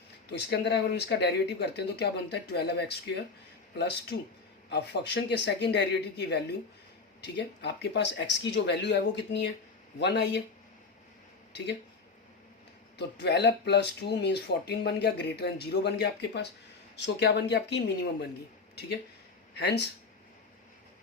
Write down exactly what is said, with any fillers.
तो इसके अंदर अगर हम इसका डेरिवेटिव करते हैं तो क्या बनता है, twelve x square plus two. अब फंक्शन के सेकंड डेरिवेटिव की वैल्यू, ठीक है, आपके पास x की जो वैल्यू है वो कितनी है, वन आई है, ठीक है। तो twelve plus two means fourteen बन गया, ग्रेटर देन जीरो बन गया आपके पास। सो क्या बन गया, आपकी मिनिमम बन गई, ठीक है। हैंस